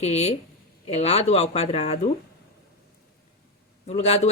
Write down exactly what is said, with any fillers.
que é lado ao quadrado. No lugar do